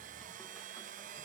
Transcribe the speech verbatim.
(no speech)